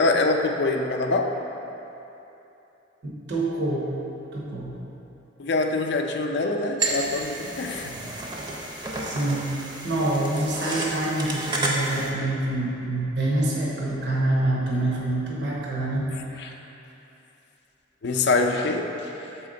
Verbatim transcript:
Ela tocou aí no carnaval? Tocou, tocou. Porque ela tem um jatinho dela, né? Ela toca. Sim. Não, não sei, bem nessa época do carnaval também foi muito bacana. O ensaio de quê?